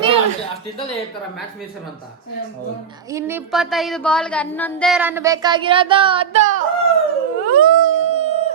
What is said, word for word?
ಇನ್ನು ಇಪ್ಪತ್ತೈದು ಬಾಲ್ಗೆ ಹನ್ನೊಂದೇ ರನ್ ಬೇಕಾಗಿರೋದು ಅದು